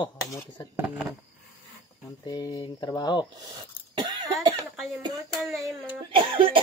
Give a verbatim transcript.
Amuti sa ating munting trabaho. At nakalimutan na yung mga